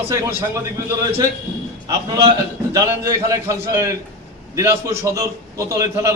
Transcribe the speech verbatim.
এখন সাংবাদিকবৃন্দ রয়েছে, আপনারা জানেন যে এখানে দিনাজপুর সদর কোতোয়ালি থানার